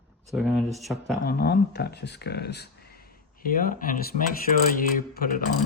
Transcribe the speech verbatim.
So we're going to just chuck that one on. That just goes here, and just make sure you put it on